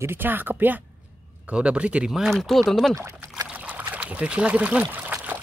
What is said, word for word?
jadi cakep ya. Kalau udah bersih jadi mantul teman-teman. Kita isi lagi teman-teman.